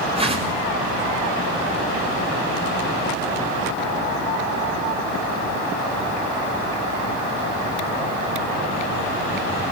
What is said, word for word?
(no speech)